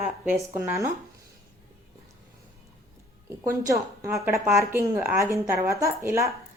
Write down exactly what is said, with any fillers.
వేసుకున్నాను. కొంచెం అక్కడ పార్కింగ్ ఆగిన తర్వాత ఇలా